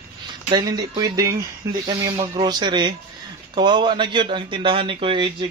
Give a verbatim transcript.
Dahil hindi pwedeng, hindi kami mag-grocery. Kawawa na gyud ang tindahan ni Kuya A J.